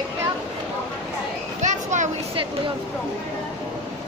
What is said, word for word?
That's why we said Leon's wrong.